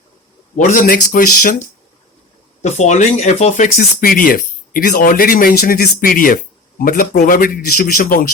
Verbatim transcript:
What is the next question? The following f of x is P D F. It is already mentioned it is P D F. मतलब probability distribution function.